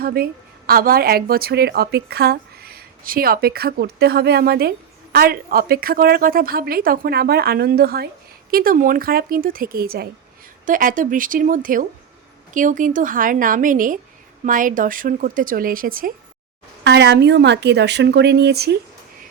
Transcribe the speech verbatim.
হবে, আবার এক বছরের অপেক্ষা, সেই অপেক্ষা করতে হবে আমাদের। আর অপেক্ষা করার কথা ভাবলেই তখন আবার আনন্দ হয়, কিন্তু মন খারাপ কিন্তু থেকেই যায়। তো এত বৃষ্টির মধ্যেও কেউ কিন্তু হার না মেনে মায়ের দর্শন করতে চলে এসেছে, আর আমিও মাকে দর্শন করে নিয়েছি।